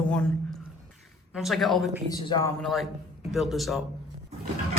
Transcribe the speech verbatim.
one. Once I get all the pieces out, I'm gonna like build this up.